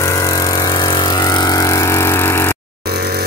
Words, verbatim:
(no speech)